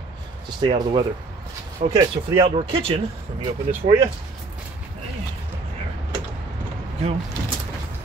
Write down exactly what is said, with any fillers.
to stay out of the weather. Okay, so for the outdoor kitchen, let me open this for you. There you go.